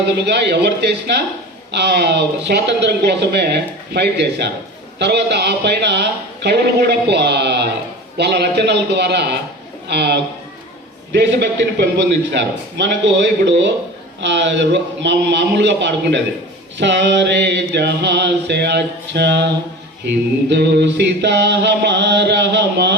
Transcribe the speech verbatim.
ఎవరు చేసినా స్వాతంత్రం కోసమే ఫైట్ చేశారు. తర్వాత ఆ పైన కవులు కూడా వాళ్ళ రచనల ద్వారా దేశభక్తిని పెంపొందించినారు. మనకు ఇప్పుడు మామూలుగా పాడుకునేది సారే జహాं से अच्छा हिंदू सीता हमारा हमारा